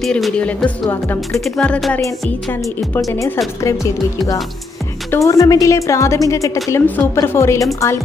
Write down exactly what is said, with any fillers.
പുതിയൊരു വീഡിയോയിലേക്ക് സ്വാഗതം. ക്രിക്കറ്റ് വാർത്തകൾ അറിയാൻ ഈ ചാനൽ ഇപ്പോൾ തന്നെ സബ്സ്ക്രൈബ് ചെയ്തു വയ്ക്കുക. ടൂർണമെന്റിലെ പ്രാഥമിക ഘട്ടത്തിലും സൂപ്പർ ഫോറിലും